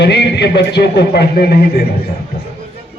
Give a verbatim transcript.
गरीब के बच्चों को पढ़ने नहीं देना चाहता।